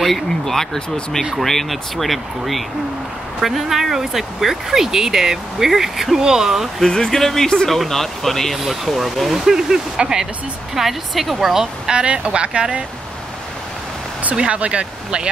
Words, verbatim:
White and black are supposed to make gray, and that's straight up green. Brendan and I are always like, we're creative, we're cool. This is gonna be so not funny and look horrible. Okay, this is, can I just take a whirl at it, a whack at it? So we have like a layout.